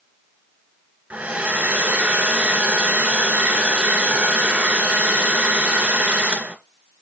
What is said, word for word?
(no speech)